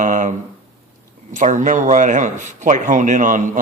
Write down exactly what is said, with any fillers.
Um, if I remember right, I haven't quite honed in on